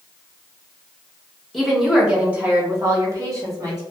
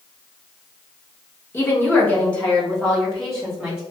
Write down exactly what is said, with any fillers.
Even you are getting tired with all your patients, my